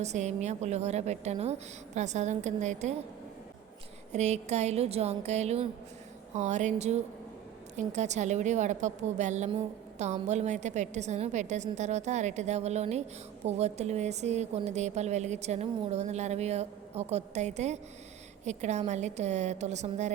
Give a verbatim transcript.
సేమియా పులిహోర పెట్టాను. ప్రసాదం కింద అయితే రేక్కాయలు, జాంకాయలు, ఆరెంజు, ఇంకా చలివిడి, వడపప్పు, బెల్లము తాంబూలం అయితే పెట్టేశాను. పెట్టేసిన తర్వాత అరటి దవ్వలోని పువ్వొత్తులు వేసి కొన్ని దీపాలు వెలిగించాను. మూడు వందల అరవై ఒక ఒత్తు అయితే ఇక్కడ మళ్ళీ తులసమ్మ